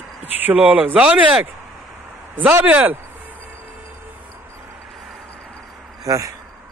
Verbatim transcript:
ikki kilolik. Zamek. Zabel. Heh.